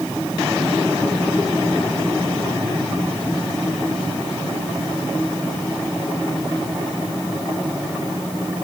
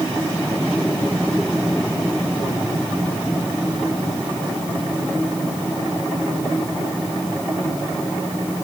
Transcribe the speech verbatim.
(no speech)